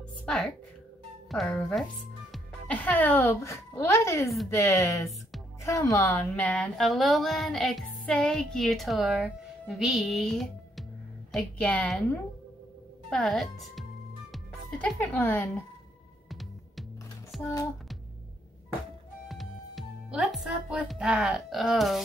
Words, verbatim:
Spark for reverse. Help! What is this? Come on, man. Alolan Exeggutor V again, but it's a different one. So, what's up with that? Oh.